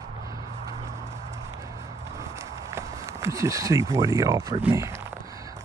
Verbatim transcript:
Let's just see what he offered me.